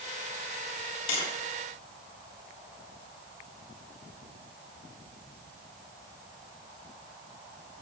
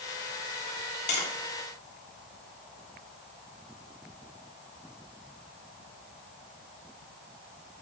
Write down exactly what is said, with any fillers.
(no speech)